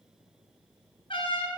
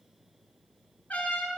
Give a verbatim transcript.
(no speech)